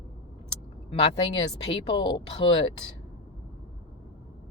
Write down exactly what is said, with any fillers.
my thing is, people put